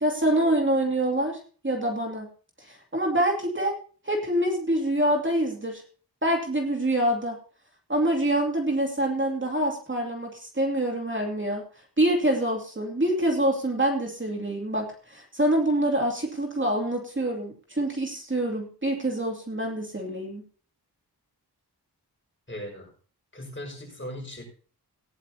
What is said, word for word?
Ya sana oyun oynuyorlar ya da bana. Ama belki de hepimiz bir rüyadayızdır. Belki de bir rüyada. Ama rüyamda bile senden daha az parlamak istemiyorum Hermia. Bir kez olsun, bir kez olsun ben de sevileyim. Bak, sana bunları açıklıkla anlatıyorum. Çünkü istiyorum. Bir kez olsun ben de sevileyim. Helena, kıskançlık sana hiç